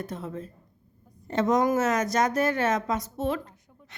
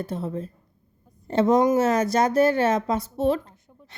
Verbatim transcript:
যেতে হবে এবং যাদের পাসপোর্ট